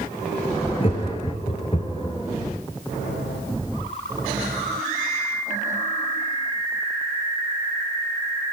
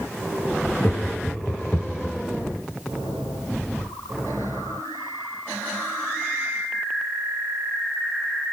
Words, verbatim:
(no speech)